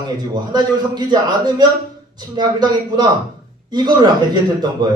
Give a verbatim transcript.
해지고 하나님을 섬기지 않으면 침략을 당했구나. 이거를 알게 됐던 거예요.